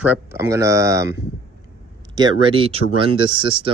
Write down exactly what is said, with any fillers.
prep. I'm gonna um, get ready to run this system